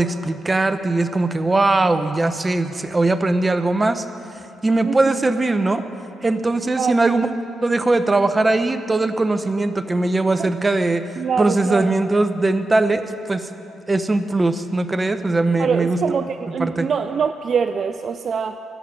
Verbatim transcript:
explicarte y es como que wow, ya sé, hoy aprendí algo más y me puede servir, ¿no? Entonces, si en algún momento dejo de trabajar ahí, todo el conocimiento que me llevo acerca de claro, procesamientos claro. dentales, pues es un plus, ¿no crees? O sea, me, me gusta. Como que parte. No, no pierdes, o sea...